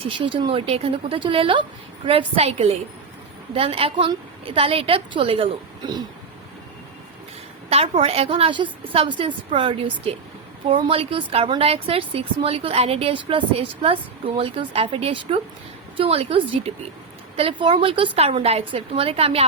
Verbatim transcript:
সেই জন্য ওইটা এখানে কোথায় চলে এলো, ক্রেভ সাইকেলে। দেন এখন তাহলে এটা চলে গেল। তারপর এখন আসে substance প্রডিউসকে, four molecules carbon dioxide, six molecule N A D H plus H plus, two molecules F A D H two, two molecules G two P. তাহলে ফোর মলিকিউলস কার্বন ডাইঅক্সাইড তোমাদেরকে আমি